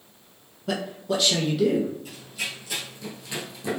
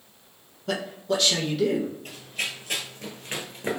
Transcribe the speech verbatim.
But what shall you do?